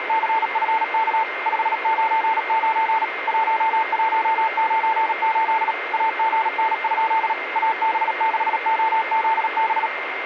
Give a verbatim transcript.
(no speech)